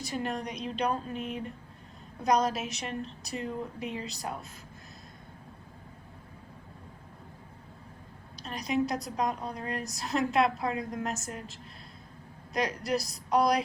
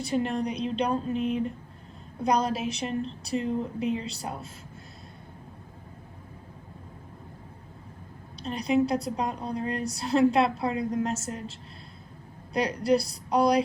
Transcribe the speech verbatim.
to know that you don't need validation to be yourself. And I think that's about all there is on that part of the message. That just all I